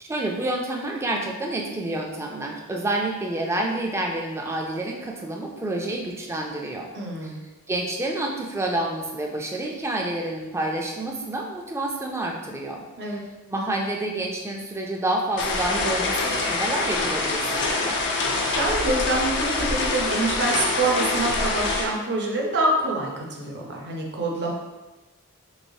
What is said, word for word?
Şöyle, bu yöntemler gerçekten etkili yöntemler. Özellikle yerel liderlerin ve ailelerin katılımı projeyi güçlendiriyor. Hımm. Gençlerin aktif rol alması ve başarı hikayelerinin paylaşılması da motivasyonu artırıyor. Evet. Mahallede gençlerin süreci daha fazla dahil olması için neler yapılabilir sence? Ben gözlemlediğim kadarıyla gençler spor ve sanatla başlayan projelere daha kolay katılıyorlar. Hani kodla